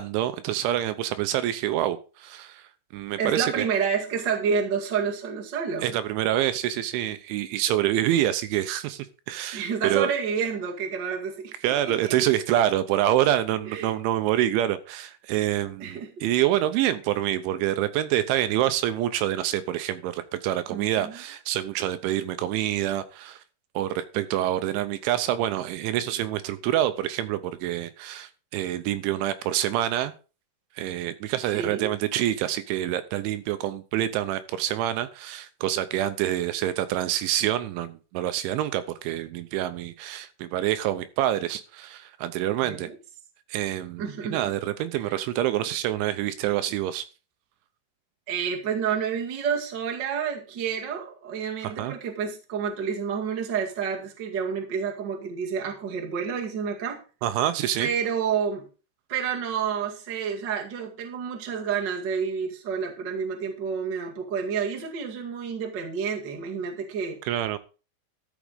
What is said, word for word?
Entonces ahora que me puse a pensar dije, wow, me Es la parece que primera vez que estás viviendo solo, solo, es solo. la primera vez, sí, sí, sí, y, y sobreviví, así que, Estás pero sobreviviendo, ¿qué querrás decir? claro, esto hizo que es claro, por ahora no, no, no me morí, claro. Eh, y digo, bueno, bien por mí, porque de repente está bien, igual soy mucho de, no sé, por ejemplo, respecto a la comida, Ujú. soy mucho de pedirme comida, o respecto a ordenar mi casa, bueno, en eso soy muy estructurado, por ejemplo, porque eh, limpio una vez por semana. Eh, mi casa es Sí. relativamente chica, así que la, la limpio completa una vez por semana, cosa que antes de hacer esta transición no, no lo hacía nunca, porque limpiaba mi, mi pareja o mis padres anteriormente. Es- Eh, y nada, de repente me resulta loco, no sé si alguna vez viviste algo así vos. Eh, pues no, no he vivido sola, quiero, obviamente, Ajá, porque pues como tú le dices, más o menos a esta edad es que ya uno empieza como quien dice a coger vuelo, dicen acá, ajá, sí, sí, pero, pero no sé, o sea, yo tengo muchas ganas de vivir sola, pero al mismo tiempo me da un poco de miedo, y eso que yo soy muy independiente, imagínate que claro.